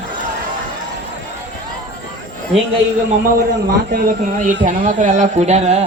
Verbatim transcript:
ಹಿಂಗ ಈಗ ಮಮ್ಮ ಅವ್ರ ಒಂದು ಮಾತು ಹೇಳ್ಬೇಕಂದ್ರ ಇಟ್ಟು ಹೆಣ್ಮಕ್ಳೆಲ್ಲ ಕೂಡ್ಯಾರ